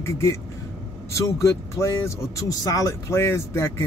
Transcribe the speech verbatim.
could get two good players or two solid players that can